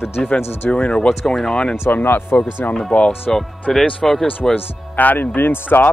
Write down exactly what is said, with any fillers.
the defense is doing or what's going on, and so I'm not focusing on the ball. So today's focus was adding being stopped